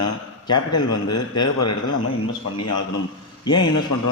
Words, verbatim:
Capital வந்து தேவைப்படுற இடத்துல நம்ம இன்வெஸ்ட் பண்ணி ஆகணும். ஏன் இன்வெஸ்ட் பண்ணுறோம்?